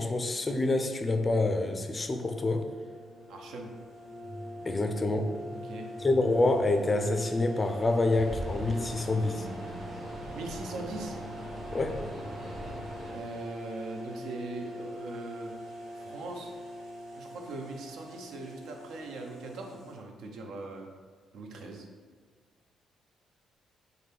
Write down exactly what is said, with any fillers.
Franchement, celui-là, si tu l'as pas, euh, c'est chaud pour toi. Archon. Exactement. Ok. Quel roi a été assassiné par Ravaillac en mille six cent dix? mille six cent dix. Ouais. Euh, donc c'est euh, France. Je crois que mille six cent dix, juste après, il y a Louis quatorze. Moi, j'ai envie de te dire euh, Louis treize.